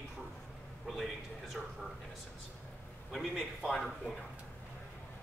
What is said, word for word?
proof relating to his or her innocence. Let me make a finer point on that.